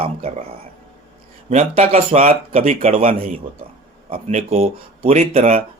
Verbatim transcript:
काम कर रहा है। विनम्रता का स्वाद कभी कड़वा नहीं होता। अपने को पूरी तरह